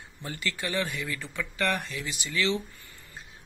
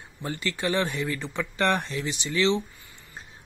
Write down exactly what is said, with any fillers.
multicolor, heavy dupatta, heavy sleeve,